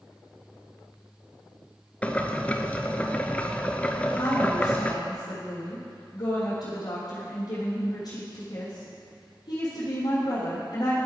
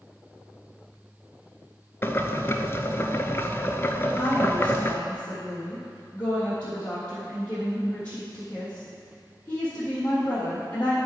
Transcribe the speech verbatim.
"I understand," said Lily, going up to the doctor, and giving him her cheek to kiss. "He is to be my brother, and I am